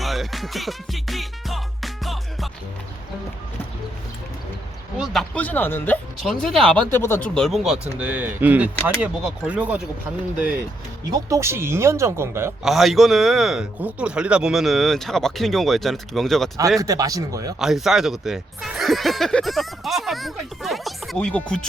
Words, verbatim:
아, 예. 어, 나쁘진 않은데? 전세대 아반떼보다 좀 넓은 것 같은데 근데 음. 다리에 뭐가 걸려가지고 봤는데 이것도 혹시 이 년 전 건가요? 아 이거는 고속도로 달리다 보면은 차가 막히는 경우가 있잖아요. 특히 명절 같을 때. 아 그때 마시는 거예요? 아 이거 싸야죠 그때. 아 뭐가 있어? 오 이거 구축